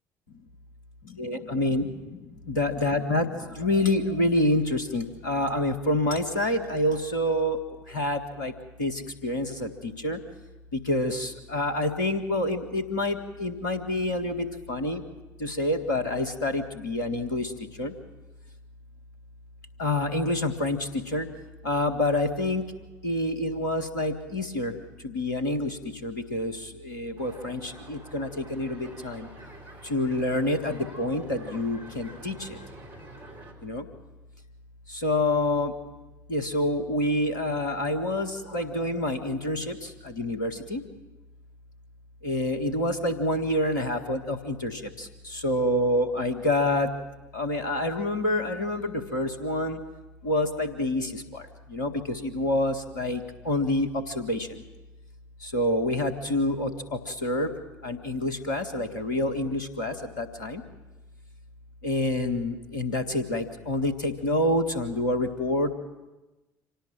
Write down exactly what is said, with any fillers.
Eh, I mean, that that that's really really interesting. Uh, I mean, from my side, I also had like this experience as a teacher because uh, I think well, it, it might it might be a little bit funny to say it, but I studied to be an English teacher, uh, English and French teacher. Uh, but I think it, it was like easier to be an English teacher because uh, well, French it's gonna take a little bit time to learn it at the point that you can teach it. You know. So yeah, so we uh, I was like doing my internships at university. Eh, It was like one year and a half of, of internships. So I got. I mean, I I remember. I remember the first one was like the easiest part, you know, because it was like only observation. So we had to ot- observe an English class, like a real English class at that time, and and that's it. Like only take notes and do a report.